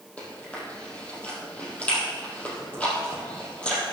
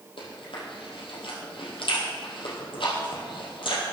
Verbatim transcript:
(no speech)